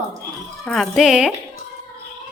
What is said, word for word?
അതെ